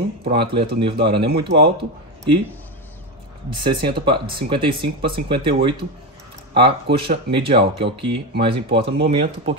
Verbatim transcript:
para um atleta o nível da arana é muito alto, e de, sessenta pra, de cinquenta e cinco para cinquenta e oito a coxa medial, que é o que mais importa no momento, porque